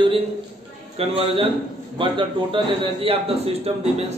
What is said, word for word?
during conversion, but the total energy of the system remains